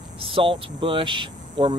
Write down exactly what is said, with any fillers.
salt bush or